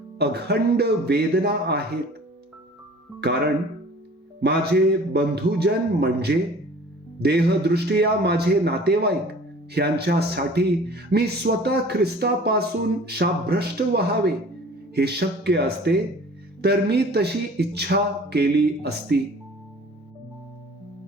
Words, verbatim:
अखंड वेदना आहेत, कारण माझे बंधुजन म्हणजे देहदृष्ट्या माझे नातेवाईक ह्यांच्यासाठी मी स्वतः ख्रिस्तापासून शापभ्रष्ट व्हावे हे शक्य असते तर मी तशी इच्छा केली असती.